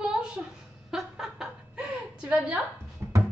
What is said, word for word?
Manche. Tu vas bien?